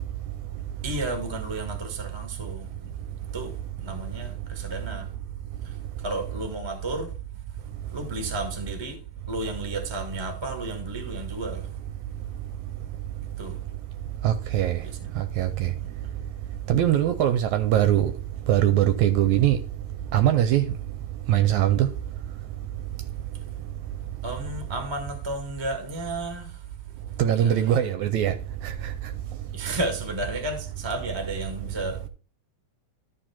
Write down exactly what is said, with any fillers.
Iya, bukan lu yang ngatur secara langsung. Itu namanya reksadana. Kalau lu mau ngatur, lu beli saham sendiri, lu yang lihat sahamnya apa, lu yang beli, lu yang jual. Itu. Oke, oke, oke. Tapi menurut gua kalau misalkan baru baru-baru kayak gue gini, aman gak sih main saham tuh? Um, aman atau enggaknya tergantung ya, dari gue ya berarti ya. Ya sebenarnya kan saham ya ada yang bisa